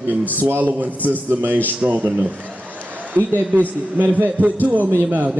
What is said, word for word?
And swallowing system ain't strong enough. Eat that biscuit. Matter of fact, put two of them in your mouth.